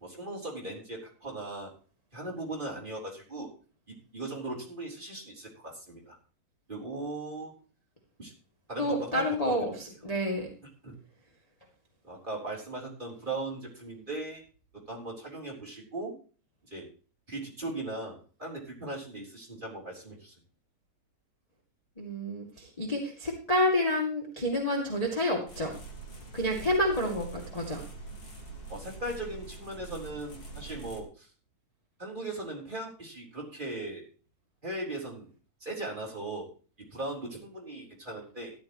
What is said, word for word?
뭐 속눈썹이 렌즈에 닿거나 하는 부분은 아니어가지고 이, 이거 정도로 충분히 쓰실 수 있을 것 같습니다. 그리고 다른 또 다른 거 없어요. 네. 아까 말씀하셨던 브라운 제품인데 이것도 한번 착용해 보시고 이제 귀 뒤쪽이나 다른 데 불편하신 데 있으신지 한번 말씀해 주세요. 음, 이게 색깔이랑 기능은 전혀 차이 없죠? 그냥 테만 그런 거, 거죠? 어, 색깔적인 측면에서는 사실 뭐 한국에서는 태양빛이 그렇게 해외에 비해서는 세지 않아서 이 브라운도 충분히 괜찮은데